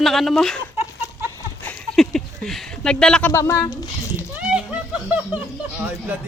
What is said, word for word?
Nang ano mo? Nagdala ka ba, ma? Ay, bloody.